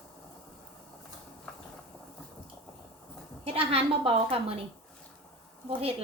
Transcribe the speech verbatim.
เฮ็ดอาหารเบาๆค่ะมื้อนี้บ่เฮ็ด